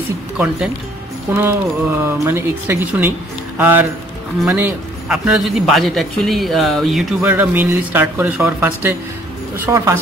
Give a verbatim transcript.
Basic content, কোনো মানে extra কিছু নেই। আর মানে আপনারা যদি বাজেট অ্যাকচুয়ালি ইউটিউবাররা মেনলি স্টার্ট করে সবার ফার্স্টে সবার ফার্স্ট